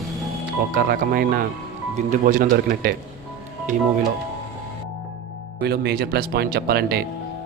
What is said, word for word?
ఒక రకమైన విందు భోజనం దొరికినట్టే ఈ మూవీలో. మూవీలో మేజర్ ప్లస్ పాయింట్ చెప్పాలంటే